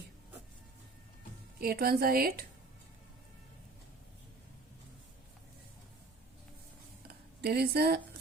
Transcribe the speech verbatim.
eight ones are eight. There is a